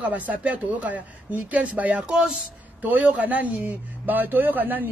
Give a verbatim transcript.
ba saper toyoka ni quinze ba yakos toyoka nani ba toyoka nani